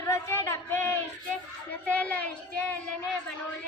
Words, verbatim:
बचे डब्बे इष्टे नसेल इष्टे लने बनोले